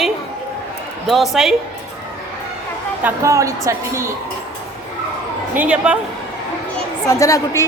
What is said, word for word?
தோசை, தக்காளி சட்னி. நீங்கப்பா? சஞ்சனா குட்டி